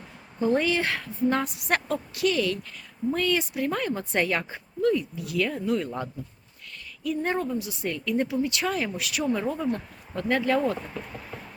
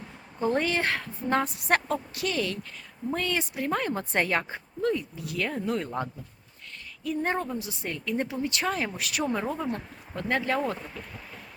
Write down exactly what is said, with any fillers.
Коли в нас все окей, ми сприймаємо це як ну і є, ну і ладно. І не робимо зусиль, і не помічаємо, що ми робимо одне для одного.